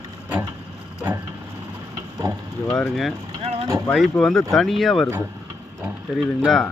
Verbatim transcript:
இங்கே பாருங்க, பைப்பு வந்து தனியாக வருது, தெரியுதுங்களா?